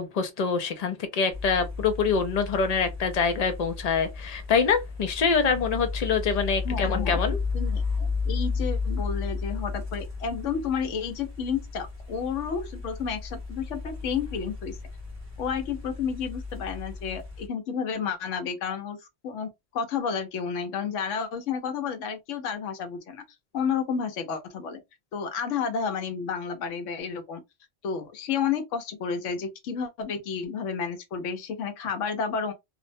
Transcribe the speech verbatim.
অভ্যস্ত, সেখান থেকে একটা পুরোপুরি অন্য ধরনের একটা জায়গায় পৌঁছায়, তাই না? নিশ্চয়ই তার মনে হচ্ছিল যে মানে একটু হ্যাঁ কেমন হ্যাঁ কেমন। তুমি এই যে বললে যে হঠাৎ করে একদম তোমার এই যে ফিলিংসটা, ওরও প্রথম এক সপ্তাহ দুই সপ্তাহ সেম ফিলিংস হয়েছে। ও আর কি প্রথমে গিয়ে বুঝতে পারে না যে এখানে কিভাবে মানাবে, কারণ ওর ক- কথা বলার কেউ নাই, কারণ যারা ওইখানে কথা বলে তারা কেউ তার ভাষা বুঝে না, অন্যরকম ভাষায় কথা বলে। তো আধা আধা মানে বাংলা পারে বা এরকম। তো সে অনেক কষ্ট করে যায় যে কিভাবে কিভাবে ম্যানেজ করবে, সেখানে খাবার দাবার